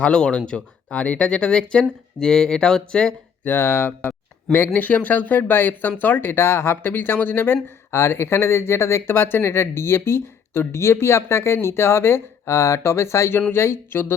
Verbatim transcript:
ভালো বরঞ্চ। আর এটা যেটা দেখছেন যে এটা হচ্ছে ম্যাগনেসিয়াম সালফেট বা এপসাম সল্ট, এটা হাফ টেবিল চামচ নেবেন। আর এখানে যেটা দেখতে পাচ্ছেন এটা ডিএপি, তো ডিএপি আপনাকে নিতে হবে টবের সাইজ অনুযায়ী চোদ্দো